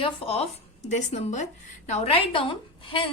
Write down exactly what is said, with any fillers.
of this number. Now write down hence